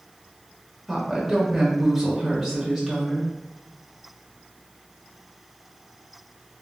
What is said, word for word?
Papa, don't bamboozle her, said his daughter.